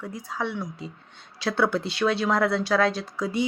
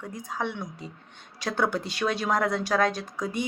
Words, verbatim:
कधीच हाल नव्हते. छत्रपती शिवाजी महाराजांच्या राज्यात कधी